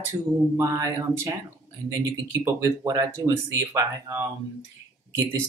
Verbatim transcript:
to my um, channel, and then you can keep up with what I do and see if I um, get this